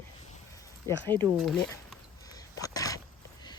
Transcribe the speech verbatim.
อยากให้ดูเนี่ยผักกาด